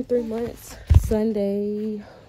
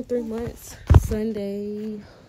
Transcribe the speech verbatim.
Three months. Sunday,